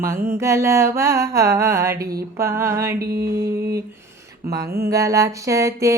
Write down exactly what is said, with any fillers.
ಮಂಗಲವ ಹಾಡಿ ಪಾಡಿ ಮಂಗಲಾಕ್ಷತೆ